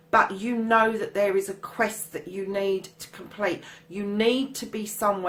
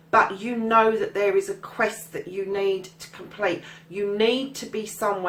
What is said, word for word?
but you know that there is a quest that you need to complete. You need to be somewhere